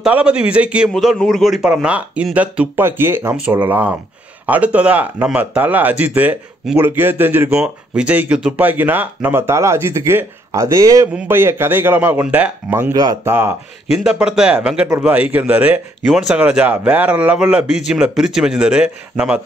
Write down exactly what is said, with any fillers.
தளபதி விஜய்க்கு முதல் நூறு கோடி படம்னா இந்த துப்பாக்கியை நாம் சொல்லலாம். அடுத்ததா நம்ம தல அஜித், உங்களுக்கே தெரிஞ்சிருக்கும் விஜய்க்கு துப்பாக்கினா நம்ம தல அஜித்துக்கு அதே மும்பையை கதைக்களமாக கொண்ட மங்காத்தா. இந்த படத்தை வெங்கட் பிரபு இயக்கியிருந்தாரு. யுவன் சங்கர் ராஜா வேற லெவலில் பிஜிஎம்ல பிரித்து வச்சிருந்தாரு. நம்ம